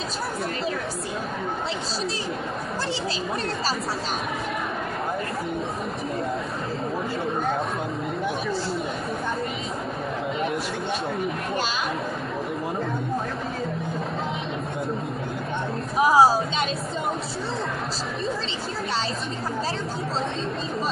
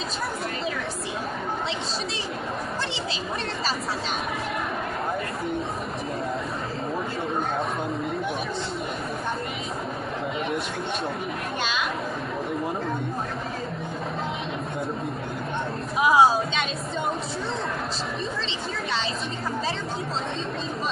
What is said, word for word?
In terms of literacy, like, should they, what do you think? What are your thoughts on that? I think that more children have fun reading books, the better it is for the children. Yeah? The more they want to read, the better people read. Oh, that is so true. You heard it here, guys. You become better people if you read books.